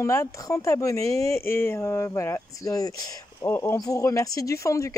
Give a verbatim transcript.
On a trente abonnés et euh, voilà, on vous remercie du fond du cœur.